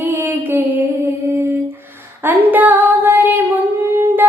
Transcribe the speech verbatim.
ಅಂದಾವರೆ ಮುಂದ